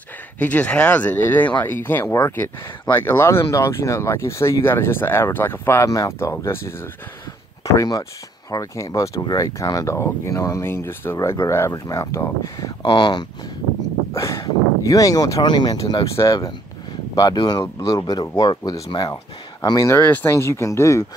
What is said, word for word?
He just has it. It ain't like you can't work it. Like a lot of them dogs, you know, like you say you got a, just an average, like a five mouth dog. That's just a, pretty much hardly can't bust a great kind of dog. You know what I mean? Just a regular average mouth dog. Um, you ain't gonna turn him into no seven by doing a little bit of work with his mouth. I mean, there is things you can do.